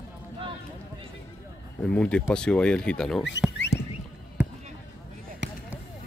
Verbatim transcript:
El multiespacio Bahía del Gitano.